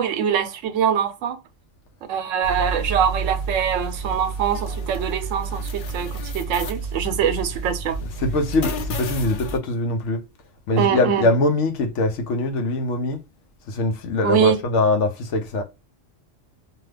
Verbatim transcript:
où il a suivi un enfant. Euh, genre, il a fait son enfance, ensuite adolescence, ensuite euh, quand il était adulte. Je sais, je suis pas sûre. C'est possible, c'est possible, je les ai peut-être pas tous vus non plus. Mais il y, mm-hmm. y a Mommy qui était assez connu de lui, Mommy. C'est une, la, oui. la d'un fils avec ça.